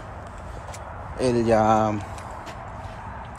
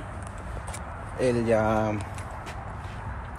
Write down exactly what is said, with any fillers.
Él ya